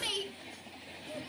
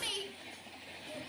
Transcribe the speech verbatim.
me!